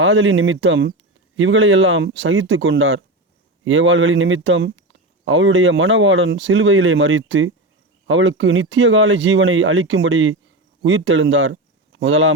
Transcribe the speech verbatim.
காதலி நிமித்தம் இவைகளையெல்லாம் சகித்து கொண்டார். ஏவாள்களின் நிமித்தம் அவளுடைய மணவாளன் சிலுவையிலே மரித்து அவளுக்கு நித்திய கால ஜீவனை அளிக்கும்படி உயிர்த்தெழுந்தார். முதலாம்